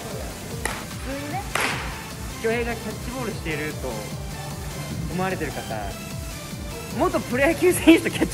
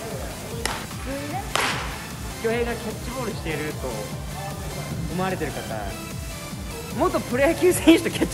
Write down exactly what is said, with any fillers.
普通にね、恭平がキャッチボールしていると思われてる方、元プロ野球選手とキャッチ